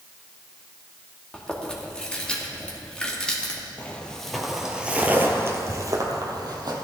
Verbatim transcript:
(no speech)